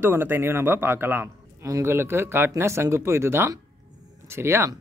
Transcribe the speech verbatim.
குணத்தை நம்ம பார்க்கலாம். உங்களுக்கு காட்டின சங்குப்பு இதுதான். சரியா?